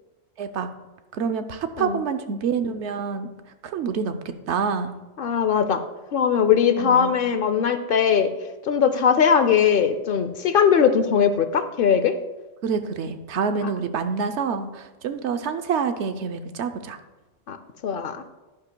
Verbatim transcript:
대박. 그러면 어. 팝하고만 준비해 놓으면 큰 무리는 없겠다. 아, 맞아. 그러면 우리 음. 다음에 만날 때 좀 더 자세하게 좀 시간별로 좀 정해볼까? 계획을? 그래, 그래. 다음에는 아, 우리 만나서 좀 더 상세하게 계획을 짜보자. 아, 좋아.